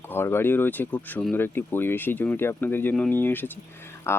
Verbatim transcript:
ঘরবাড়িও রয়েছে, খুব সুন্দর একটি পরিবেশই জমিটি আপনাদের জন্য নিয়ে এসেছি।